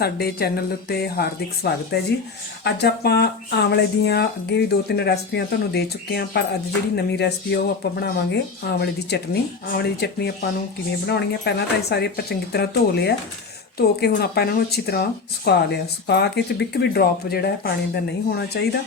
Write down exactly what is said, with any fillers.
ਸਾਡੇ ਚੈਨਲ ਉੱਤੇ ਹਾਰਦਿਕ ਸਵਾਗਤ ਹੈ ਜੀ। ਅੱਜ ਆਪਾਂ ਆਮਲੇ ਦੀਆਂ ਅੱਗੇ ਵੀ ਦੋ ਤਿੰਨ ਰੈਸਪੀਆਂ ਤੁਹਾਨੂੰ ਦੇ ਚੁੱਕੇ ਹਾਂ, ਪਰ ਅੱਜ ਜਿਹੜੀ ਨਵੀਂ ਰੈਸਪੀ ਉਹ ਆਪਾਂ ਬਣਾਵਾਂਗੇ ਆਮਲੇ ਦੀ ਚਟਨੀ। ਆਮਲੇ ਦੀ ਚਟਨੀ ਆਪਾਂ ਨੂੰ ਕਿਵੇਂ ਬਣਾਉਣੀ ਹੈ, ਪਹਿਲਾਂ ਤਾਂ ਇਹ ਸਾਰੇ ਆਪਾਂ ਚੰਗੀ ਤਰ੍ਹਾਂ ਧੋ ਲਿਆ। ਧੋ ਕੇ ਹੁਣ ਆਪਾਂ ਇਹਨਾਂ ਨੂੰ ਅੱਛੀ ਤਰ੍ਹਾਂ ਸੁਕਾ ਲਿਆ। ਸੁਕਾ ਕੇ ਤੇ ਇੱਕ ਵੀ ਡ੍ਰੌਪ ਜਿਹੜਾ ਹੈ ਪਾਣੀ ਦਾ ਨਹੀਂ ਹੋਣਾ ਚਾਹੀਦਾ।